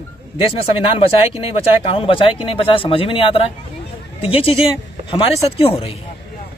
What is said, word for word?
देश में संविधान बचा है कि नहीं बचा है, कानून बचा है कि नहीं बचा है, समझ में नहीं आता है। तो ये चीजें हमारे साथ क्यों हो रही है?